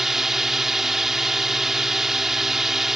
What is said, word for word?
(no speech)